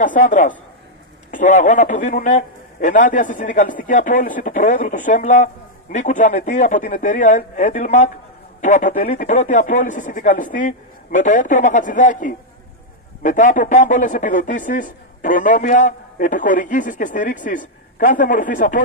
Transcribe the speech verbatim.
Κασάνδρας, στον αγώνα που δίνουν ενάντια στη συνδικαλιστική απόλυση του Προέδρου του ΣΕΜΛΑ, Νίκου Τζανετή, από την εταιρεία Edilmac, που αποτελεί την πρώτη απόλυση συνδικαλιστή με το έκτρωμα Χατζηδάκη. Μετά από πάμπολες επιδοτήσεις, προνόμια, επιχορηγήσεις και στηρίξεις κάθε μορφής απόλυσης,